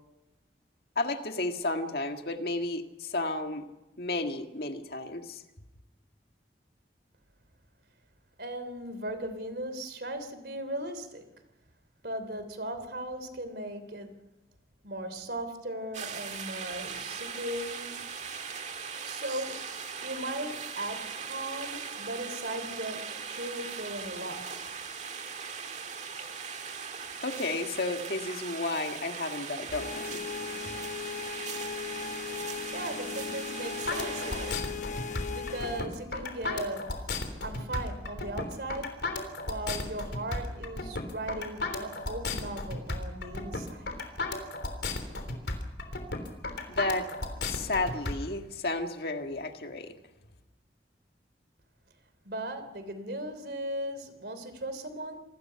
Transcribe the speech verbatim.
I'd like to say sometimes, but maybe some many, many times. And Virgo Venus tries to be realistic, but the twelfth house can make it more softer and more soothing. So you might act calm, but inside you're truly feeling a lot. Okay, so this is why I haven't died alone. Yeah, the difference makes sense. Because you can get a I'm fine on the outside, while your heart is writing a whole novel on the inside. That sadly sounds very accurate. But the good news is, once you trust someone,